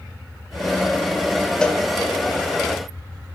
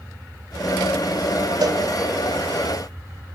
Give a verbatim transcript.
(no speech)